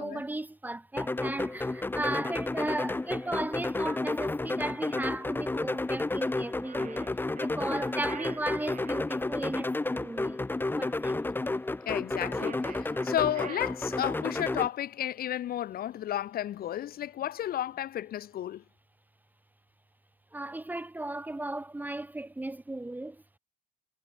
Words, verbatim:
nobody is perfect, and uh, it uh, it always not necessary that we have to be perfect in every way, because everyone is beautiful in its own way. What say? Exactly. So let's uh, push our topic e- even more, no, to the long term goals. Like, what's your long term fitness goal? Uh, if I talk about my fitness goals,